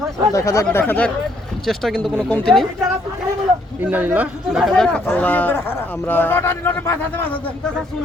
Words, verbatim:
দেখা যাক দেখা যাক চেষ্টা কিন্তু কোনো কমতি নেই। ইন্নালিল্লাহ, দেখা যাক আল্লাহ আমরা